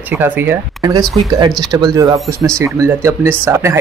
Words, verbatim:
अच्छी खासी है। एंड गाइस क्विक एडजस्टेबल जो है आपको इसमें सीट मिल जाती है अपने अपने